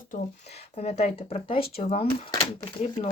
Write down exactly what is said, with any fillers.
Пам'ятайте про те, що вам потрібно